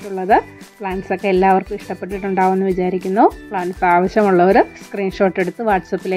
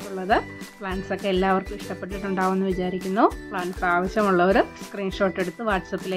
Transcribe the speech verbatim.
ഉള്ളത്. പ്ലാൻസ് ഒക്കെ എല്ലാവർക്കും ഇഷ്ടപ്പെട്ടിട്ടുണ്ടാവുമെന്ന് വിചാരിക്കുന്നു. പ്ലാൻസ് ആവശ്യമുള്ളവർ സ്ക്രീൻഷോട്ട് എടുത്ത് വാട്സപ്പിലേക്ക്